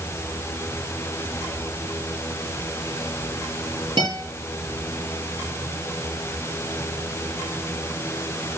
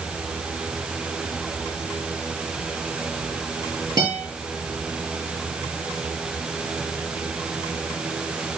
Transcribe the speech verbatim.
(no speech)